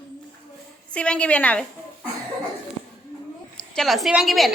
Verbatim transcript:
શિવાંગી બેન આવે. ચલો શિવાંગી બેન